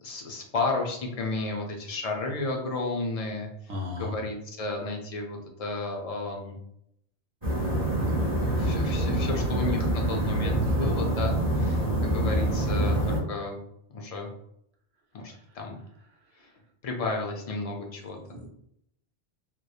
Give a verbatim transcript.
с с парусниками, вот эти шары огромные, как Ага. говорится, найти вот это, ам всё всё всё, что у них на тот момент было, да, как говорится, только уже, может быть, там прибавилось немного чего-то.